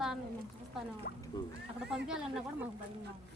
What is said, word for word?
చూస్తాను అక్కడ పంపించాలన్నా కూడా మాకు భయం.